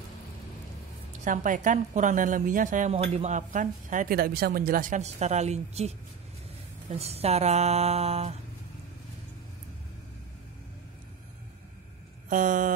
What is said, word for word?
sampaikan. Kurang dan lebihnya saya mohon dimaafkan. Saya tidak bisa menjelaskan secara rinci dan secara uh,